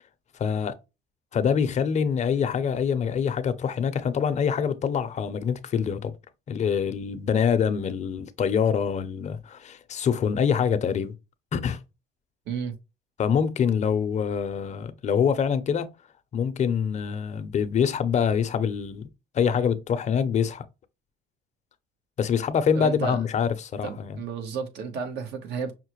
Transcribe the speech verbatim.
ف فده بيخلي ان اي حاجه اي م- اي حاجه تروح هناك. احنا طبعا اي حاجه بتطلع ماجنتيك فيلد يعتبر، ال- البني ادم، الطياره، ال- السفن، اي حاجه تقريبا. امم. فممكن لو لو هو فعلا كده، ممكن بي- بيسحب بقى، بيسحب ال... اي حاجه بتروح هناك بيسحب. بس بيسحبها فين طب بقى دي انت بقى مش عارف الصراحه طب يعني. بالظبط انت عندك فكرة هي